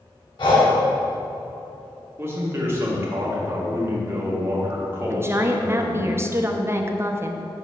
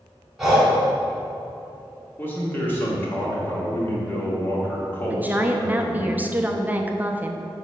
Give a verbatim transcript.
Wasn't there some talk about Windmill Walker A Cul-de-sac giant mountaineer stood on the bank above him.